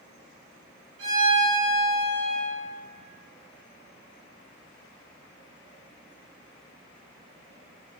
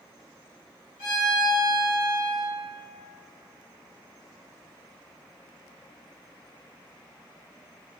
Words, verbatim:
(no speech)